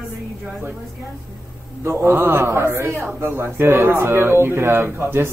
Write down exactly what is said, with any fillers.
The further you drive, the less gas. The older ah, the car is, the less. Good. So you could have dis